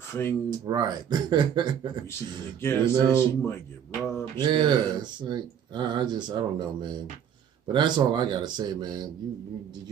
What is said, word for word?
thing right. You see it again, you know, she might get rubbed. Yeah, it's like, I, I just, I don't know, man. But that's all I got to say, man. You, you, did you